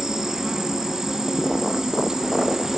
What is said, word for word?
(no speech)